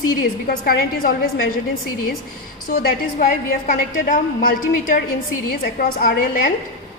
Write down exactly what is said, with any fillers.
series, because current is always measured in series. So that is why we have connected a multimeter in series across R L and